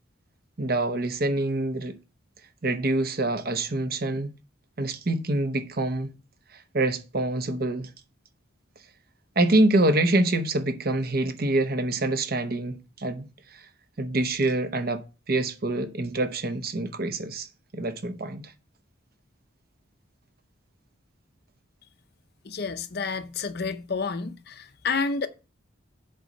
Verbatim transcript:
And uh, listening re- reduce uh, assumption, and speaking become responsible. I think uh, relationships have become healthier and a misunderstanding and a disher and a peaceful interruptions increases. Yeah, that's my point. Yes, that's a great point. And